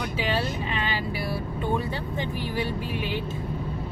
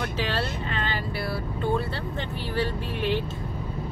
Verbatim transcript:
hotel and uh, told them that we will be late